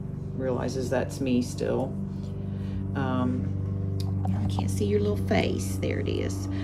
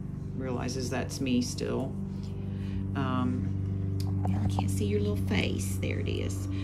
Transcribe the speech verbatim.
realizes that's me still. Um, I can't see your little face. There it is.